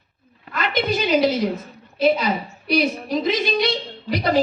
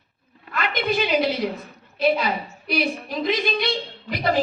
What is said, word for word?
Artificial intelligence, A I, is increasingly becoming